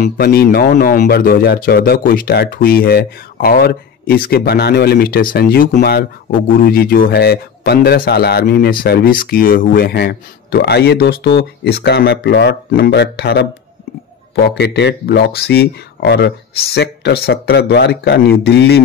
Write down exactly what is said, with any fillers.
Company नौ नवंबर दो हज़ार चौदह को स्टार्ट हुई है और इसके बनाने वाले मिस्टर संजीव कुमार वो गुरुजी जो है पंद्रह साल आर्मी में सर्विस किए हुए हैं। तो आइए दोस्तों, इसका मैं प्लॉट नंबर अठारह पॉकेटेड ब्लॉक सी और सेक्टर सत्रह द्वारका न्यू दिल्ली